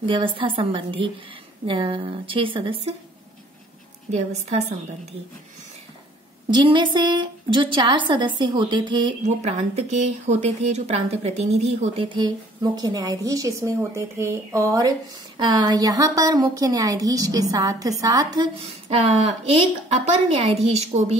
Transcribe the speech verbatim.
व्यवस्था संबंधी छह सदस्य व्यवस्था संबंधी, जिनमें से जो चार सदस्य होते थे वो प्रांत के होते थे, जो प्रांत प्रतिनिधि होते थे, मुख्य न्यायाधीश इसमें होते थे, और यहाँ पर मुख्य न्यायाधीश के साथ साथ एक अपर न्यायाधीश को भी